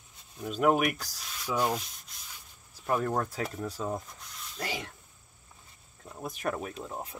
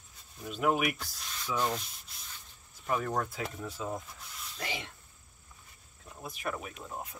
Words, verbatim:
There's no leaks, so it's probably worth taking this off. Man, come on, let's try to wiggle it off.